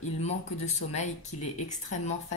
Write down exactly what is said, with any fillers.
il manque de sommeil, qu'il est extrêmement fatigué.